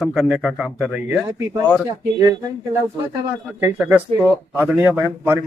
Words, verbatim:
खत्म करने का काम कर रही है। और ये अट्ठाईस अगस्त को आदरणीय बहन हमारी